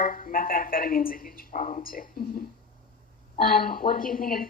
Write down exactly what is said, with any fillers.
Methamphetamine is a huge problem too. Mm-hmm. Um, what do you think of